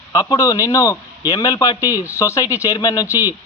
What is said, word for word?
అప్పుడు నిన్ను ML party society chairman నుంచి